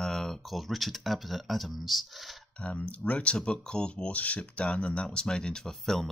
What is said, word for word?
uh, called Richard Adams um, wrote a book called Watership Down, and that was made into a film